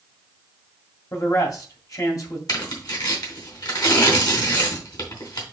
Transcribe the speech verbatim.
For the rest, chance with